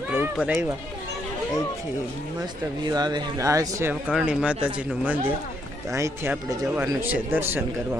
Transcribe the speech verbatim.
ઉપર આવ્યા અહીંથી મસ્ત વ્યૂ આવે. આ છે કરણી માતાજીનું મંદિર. તો અહીંથી આપણે જવાનું છે દર્શન કરવા